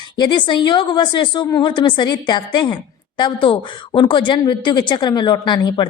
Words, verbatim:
यदि संयोग वश वे शुभ मुहूर्त में शरीर त्यागते हैं तब तो उनको जन्म मृत्यु के चक्र में लौटना नहीं पड़ता।